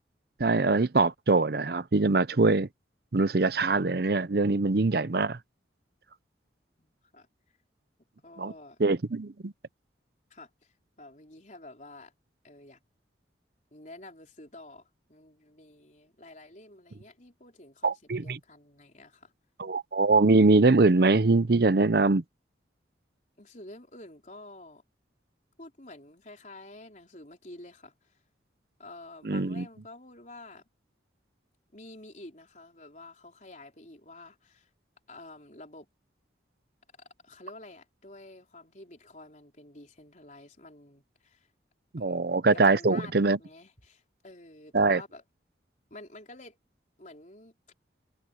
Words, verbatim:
ใช่อะไรที่ตอบโจทย์นะครับที่จะมาช่วยมนุษยชาติเลยนะเนี่ยเรื่องนี้มันยิ่งใหญ่มากค่ะก็น้องเจคิดค่ะเอ่อเมื่อกี้แค่แบบว่าเอออยากแนะนำหนังสือต่อมันมีหลายๆเล่มอะไรเงี้ยที่พูดถึงคอนเซปต์เดียวมีมีกันอะไรเงี้ยค่ะโอ้มีมีเล่มอื่นไหมที่ที่จะแนะนหนังสือเล่มอื่นก็พูดเหมือนคล้ายๆหนังสือเมื่อกี้เลยค่ะเอ่อำอืบางเล่มมก็พูดว่า มีมีอีกนะคะแบบว่าเขาขยายไปอีกว่าเอ่อระบบเอ่อเขาเรียกว่าอะไรอะด้วยความที่บิตคอยมันเป็น decentralized มันโอ้กระจายมันทำสูงใช่ไหมง่ายถูกไหมเออแต่ว่าใช่แบบมันมันก็เลยเหมือน